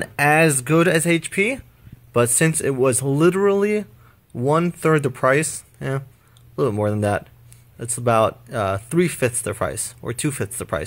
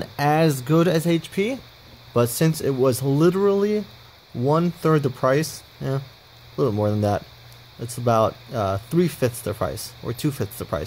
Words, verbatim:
as good as H P, but since it was literally one third the price, yeah, a little bit more than that, it's about uh, three fifths the price, or two fifths the price.